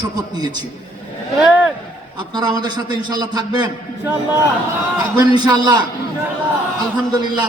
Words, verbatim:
শপথ নিয়েছি। আপনারা আমাদের সাথে ইনশাআল্লাহ থাকবেন, ইনশাআল্লাহ থাকবেন, ইনশাআল্লাহ। আলহামদুলিল্লাহ।